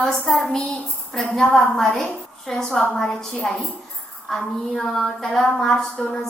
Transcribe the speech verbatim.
नमस्कार, मी प्रज्ञा वाघमारे, श्रेयस वाघमारेची आई. आणि त्याला मार्च दोन हजार